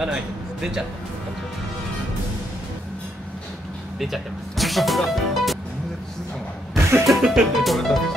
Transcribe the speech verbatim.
穴開いてます。出ちゃってます。出ちゃってます。